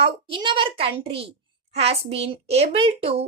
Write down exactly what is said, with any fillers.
How in our country has been able to